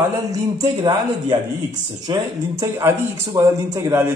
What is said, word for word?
all'integrale di a di x, cioè a di x uguale all'integrale